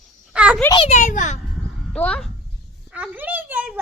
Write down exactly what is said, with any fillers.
આગળી જ આવ્યા તો આગળી જ આવ્યા